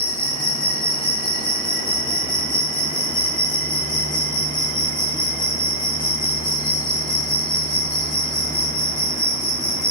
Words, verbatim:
(no speech)